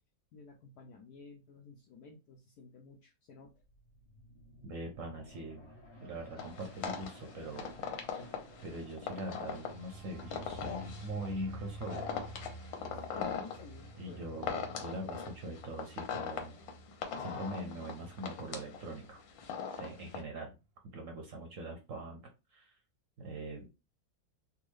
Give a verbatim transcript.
En el acompañamiento, los instrumentos, se siente mucho, se nota. Ve, pana, sí, la verdad comparto el gusto, pero, pero yo sí, la verdad, no sé, yo soy muy crossover. Y yo, yo le hago mucho de todo, sí, pero siempre me, me voy más como por lo electrónico, en, en general. Por ejemplo, me gusta mucho Daft Punk, eh,